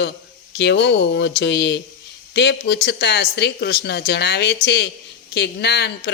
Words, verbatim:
કેવો હોવો જોઈએ તે પૂછતા શ્રી કૃષ્ણ જણાવે છે કે જ્ઞાન